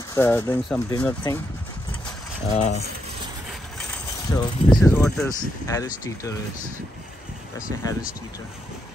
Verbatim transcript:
uh, doing some dinner thing. Uh, so this is what this Harris Teeter is. That's a Harris Teeter.